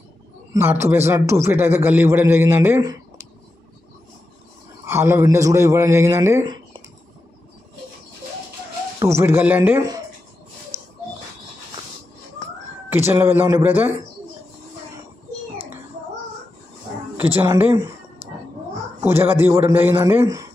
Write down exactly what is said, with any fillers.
North face two feet అయితే గల్లీ ఇవ్వడం జరిగిందండి. హాల్లో విండోస్ కూడా ఇవ్వడం జరిగిందండి. టూ ఫీట్ గల్లీ అండి. కిచెన్లో వెళ్దామండి. ఇప్పుడైతే కిచెన్ అండి, పూజ గది ఇవ్వడం జరిగిందండి.